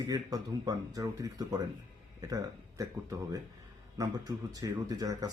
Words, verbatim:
Cigarette বা ধূমপান যারা অতিরিক্ত করেন এটা ত্যাগ করতে হবে। নাম্বার টু হচ্ছে রোদে যারা কাজ